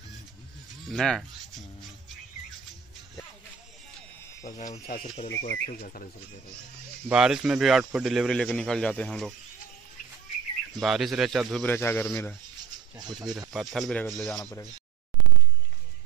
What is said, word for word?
Nah. बारिश में भी आठ फुट डिलीवरी लेकर निकल जाते हैं हम लोग। बारिश रहे चाहे धूप रहे चाहे गर्मी रहे, कुछ भी रहे, पत्थर भी रहेगा ले जाना पड़ेगा।